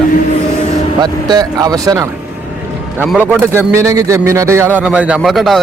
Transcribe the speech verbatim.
പറ്റ അവശനാണ്. നമ്മളെ കൊണ്ട് ചെമ്മീനെങ്കിൽ ചെമ്മീനായിട്ട് ഇയാൾ പറഞ്ഞ മാതിരി നമ്മളെ കൊണ്ട്